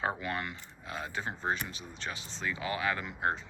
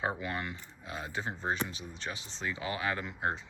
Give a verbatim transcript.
Part one, uh, different versions of the Justice League, all Adam, or